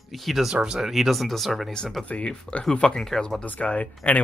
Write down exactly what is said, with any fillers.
he deserves it. He doesn't deserve any sympathy. Who fucking cares about this guy? Anyway.